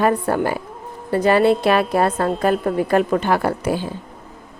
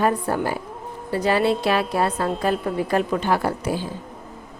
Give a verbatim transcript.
हर समय न जाने क्या क्या संकल्प विकल्प उठा करते हैं।